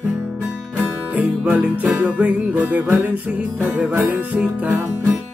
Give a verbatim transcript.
En Valencia yo vengo, de Valencita, de Valencita.